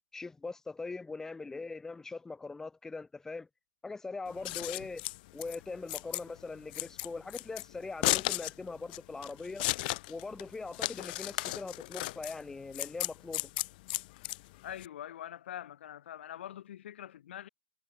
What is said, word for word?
شيف باستا طيب، ونعمل ايه، نعمل شويه مكرونات كده انت فاهم، حاجه سريعه برضو ايه، وتعمل مكرونه مثلا نجريسكو، الحاجات اللي هي السريعه دي ممكن نقدمها برضو في العربيه. وبرضو في اعتقد ان في ناس كتير هتطلبها يعني لان هي مطلوبه. ايوه ايوه انا فاهمك انا فاهم. انا برضو في فكره في دماغي